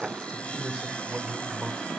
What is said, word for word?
Listen, what do what